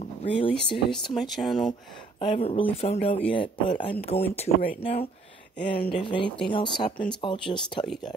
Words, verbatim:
really serious to my channel. I haven't really found out yet, but I'm going to right now. And if anything else happens, I'll just tell you guys.